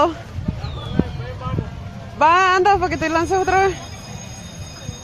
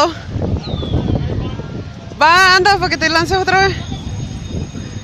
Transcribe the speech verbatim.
Va, anda, para que te lances otra vez.